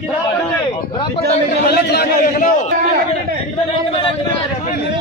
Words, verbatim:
बराबर